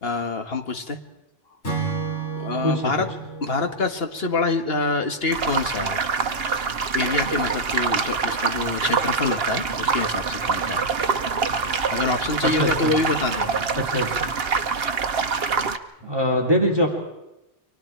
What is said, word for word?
अ, हम पूछते हैं अ, पूछिए, भारत पूछिए। भारत का सबसे बड़ा हि अ, स्टेट कौन-सा है? एरिया के मतलब जो जो उसका जो क्षेत्रफल होता है, उसके हिसाब से कौन-सा है? अगर ऑप्शन चाहिए अच्छा, होगा तो अच्छा। वो भी बता दें। अच्छा, अच्छा। अ, दे दीजिए आप